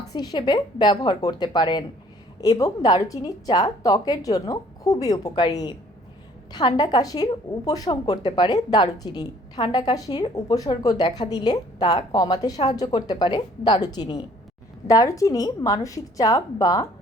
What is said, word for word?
হিসেবে ব্যবহার করতে পারেন এবং দারুচিনির চা ত্বকের জন্য খুবই উপকারী। ঠান্ডা কাশির উপশম করতে পারে দারুচিনি। ঠান্ডা কাশির উপসর্গ দেখা দিলে তা কমাতে সাহায্য করতে পারে দারুচিনি। দারুচিনি মানসিক চাপ বা